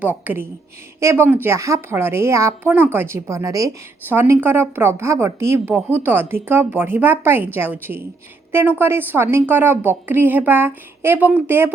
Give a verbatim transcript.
ବକ୍ରି ଏବଂ ଯାହାଫଳରେ ଆପଣଙ୍କ ଜୀବନରେ ଶନିଙ୍କର ପ୍ରଭାବଟି ବହୁତ ଅଧିକ ବଢ଼ିବା ପାଇଁ ଯାଉଛି। ତେଣୁକରି ଶନିଙ୍କର ବକ୍ରି ହେବା ଏବଂ ଦେବ